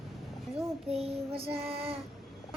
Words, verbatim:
Ruby was a